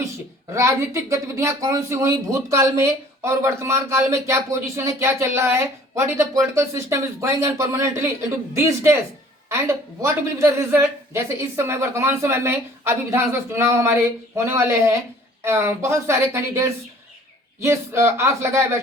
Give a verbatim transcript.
राजनीतिक गतिविधियां कौन सी हुई भूतकाल में और वर्तमान काल में, क्या पोजीशन है, क्या चल रहा है, what is the political system is going on permanently into this days and what will be the result. जैसे इस समय वर्तमान समय में अभी विधानसभा चुनाव हमारे होने वाले हैं, बहुत सारे कैंडिडेट्स ये आस लगाए बैठे